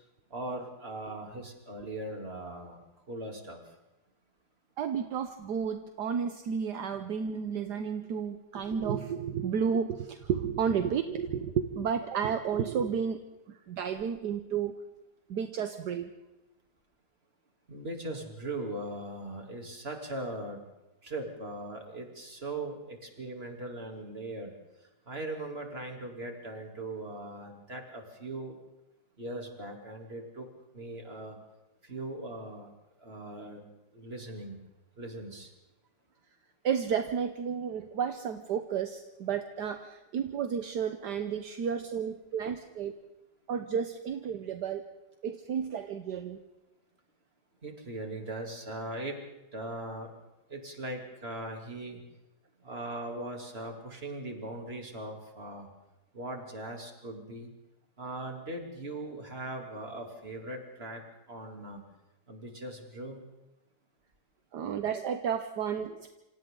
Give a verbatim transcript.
or uh, his earlier uh, cooler stuff? A bit of both. Honestly, I've been listening to kind of blue on repeat, but I've also been diving into Beaches Brew. Beaches Brew uh, is such a trip. Uh, it's so experimental and layered. I remember trying to get into uh, that a few years back, and it took me a few uh, uh, listening listens. It's definitely requires some focus, but the imposition and the sheer scenic landscape are just incredible. It feels like a journey. It really does. Uh, it uh, it's like uh, he uh, was uh, pushing the boundaries of uh, what jazz could be. Uh, did you have uh, a favorite track on uh, Bitches Brew? Uh, that's a tough one.